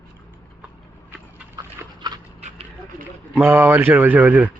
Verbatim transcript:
വലിച്ചെടു വലിച്ചെടു വലിച്ചെടു